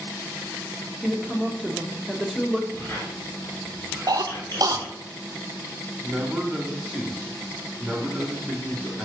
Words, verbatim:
Can you come up to them? And the two look... Never does it cease. Never does it cease.